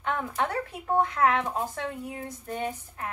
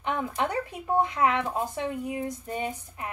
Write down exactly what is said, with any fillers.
Um, other people have also used this